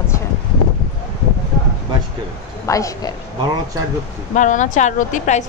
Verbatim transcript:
আছে বাইশ ক্যারেট বাইশ ক্যারেট বারো আনা চার রতি বারো আনা চার রতি প্রাইস